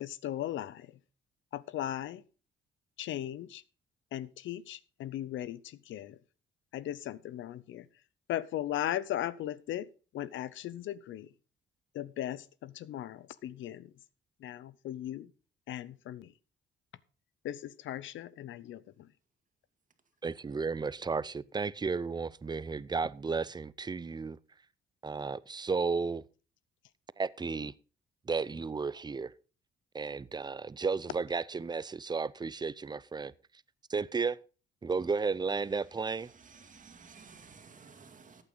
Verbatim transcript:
is still alive. Apply, change, and teach, and be ready to give. I did something wrong here. But for lives are uplifted when actions agree. The best of tomorrows begins now for you and for me. This is Tarsha, and I yield the mic. Thank you very much, Tarsha. Thank you, everyone, for being here. God blessing to you. Uh, so happy that you were here. And uh, Joseph, I got your message, so I appreciate you, my friend. Cynthia, go go ahead and land that plane.